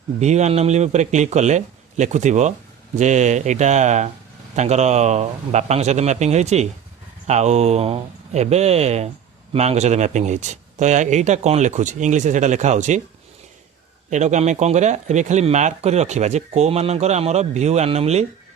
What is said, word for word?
View আନୋମାଲି ଉପରେ click କଲେ ଲେଖୁଥିବ ଯେ ଏଇଟା ତାଙ୍କର ବାପାଙ୍କ ସହିତ ମ୍ୟାପିଂ ହେଇଛି ଆଉ ଏବେ ମାଆଙ୍କ ସହିତ ମ୍ୟାପିଂ ହେଇଛି। ତ ଏଇଟା କ'ଣ ଲେଖୁଛି ଇଂଲିଶରେ ସେଇଟା ଲେଖା ହେଉଛି। ଏଇଟାକୁ ଆମେ କ'ଣ କରିବା ଏବେ ଖାଲି ମାର୍କ କରି ରଖିବା ଯେ କେଉଁମାନଙ୍କର ଆମର ଭିଉ ଆନୋମାଲି